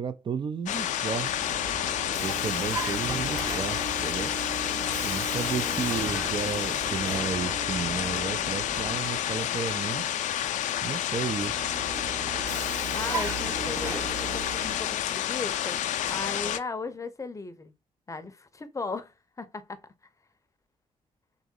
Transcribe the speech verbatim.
Jogar todos os esportes. Perceber todos os esportes, entendeu? Eu não sabia que, que, era, que não era isso que não era. Parece lá na escola pra mim. Não sei isso. Ah, eu tinha que fazer um pouco de preguiça. Aí, ah, hoje vai ser livre. Ah, de futebol.